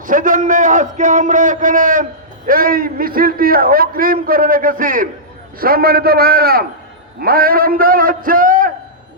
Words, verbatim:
সেজন্য আজকে আমরা এখানে এই মিছিলটি অগ্রিম করে রেখেছি। সম্মানিত ভাইয়েরা, মাহে রমজান হচ্ছে